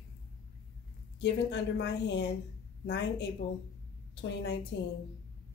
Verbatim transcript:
Given under my hand, nine April twenty nineteen.